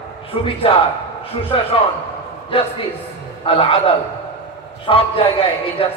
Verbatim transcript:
সুবিচার, সুশাসন, জাস্টিস, আল আদাল, সব জায়গায় এই